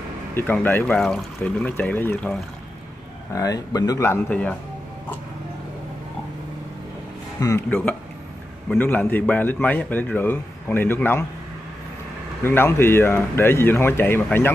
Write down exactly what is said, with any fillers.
Chỉ cần đẩy vào thì nước nó chảy ra vậy thôi. Đấy, bình nước lạnh thì ừ, được á. Bình nước lạnh thì ba lít mấy, ba lít rưỡi. Còn này nước nóng. Nước nóng thì để gì cho nó không có chảy mà phải nhấn